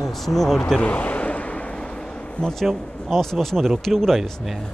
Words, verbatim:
相撲が降りてる。待ち合わせ場所までろっキロぐらいですね。